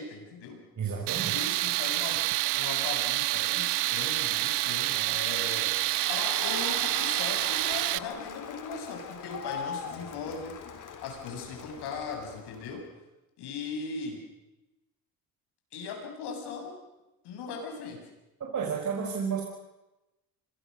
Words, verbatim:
Entendeu? Exatamente. Isso faz uma, uma balança a realmente a população, porque o país não se desenvolve, as coisas ficam caras, entendeu? E, e a população não vai para frente. Rapaz, acaba sendo uma